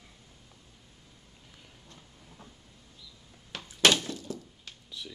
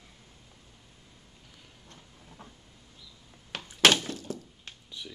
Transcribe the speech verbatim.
Let's see.